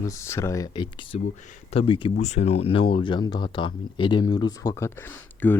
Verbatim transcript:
sıraya etkisi bu. Tabii ki bu sene ne olacağını daha tahmin edemiyoruz fakat gör